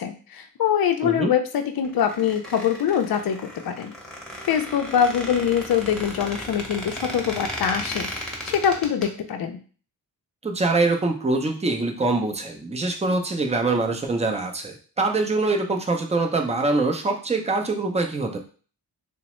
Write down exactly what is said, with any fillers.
দেয়। তো এই হুম, ধরনের হুম। ওয়েবসাইটে কিন্তু আপনি খবরগুলো যাচাই করতে পারেন। ফেসবুক বা গুগল নিউজেও দেখবেন যে অনেক সময় কিন্তু সতর্কবার্তা আসে, সেটাও কিন্তু দেখতে পারেন। তো যারা এরকম প্রযুক্তি এগুলি কম বোঝেন, বিশেষ করে হচ্ছে যে গ্রামের মানুষজন যারা আছে, তাদের জন্য এরকম সচেতনতা বাড়ানোর সবচেয়ে কার্যকর উপায় কি হতে পারে?